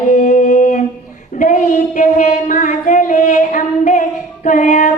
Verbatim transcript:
दैत्य हे माजले आंबे कळ्या